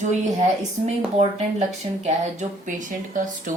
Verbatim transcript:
जो ये है इसमें इम्पोर्टेंट लक्षण क्या है, जो पेशेंट का स्टोन